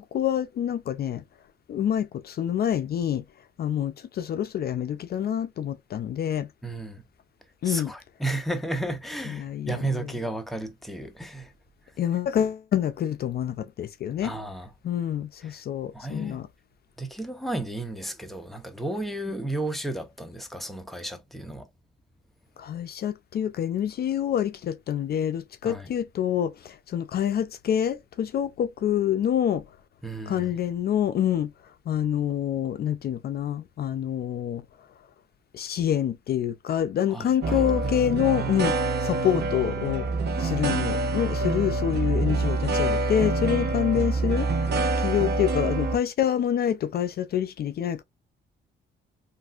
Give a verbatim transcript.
ここはなんかね、うまいことその前に、あ、もうちょっとそろそろやめ時だなと思ったので、うん。すごい。うん、いやいやめ時がわかるっていう。いや、まさか来ると思わなかったですけどね。あうん、そうそう、あ。そんえな。できる範囲でいいんですけど、なんかどういう業種だったんですか、その会社っていうのは。会社っていうか エヌジーオー ありきだったので、どっちかっはい。ていうと、その開発系、途上国のう関ん。連の、うん、あの、なんていうのかな、あの、支援っていうか、あのはい環はい。境系の、うん、サポートをするのをするそういう エヌジーオー を立ち上げて、それに関連する企業っていうか、あの会社もないと会社と取引できない